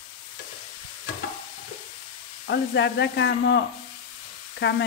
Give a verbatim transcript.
Olha, zero da cama, cama